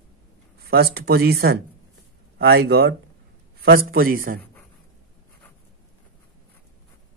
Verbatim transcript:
first position. I got first position.